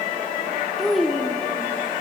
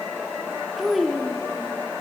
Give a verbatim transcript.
Uy.